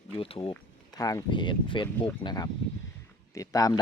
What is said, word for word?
YouTube ทางเพจ Facebook นะครับติดตาม